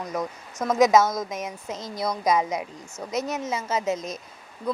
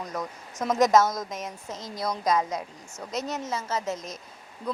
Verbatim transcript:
download. So, magda-download na yan sa inyong gallery. So, ganyan lang kadali